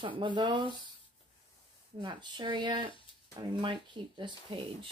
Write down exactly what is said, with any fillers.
Something with those. I'm not sure yet. I might keep this page.